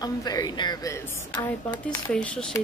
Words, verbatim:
I'm very nervous. I bought these facial shades